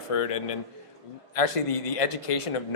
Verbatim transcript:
effort, and then actually the, the education of